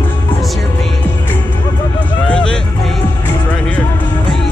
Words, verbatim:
This here bait. Where is it? It's right here.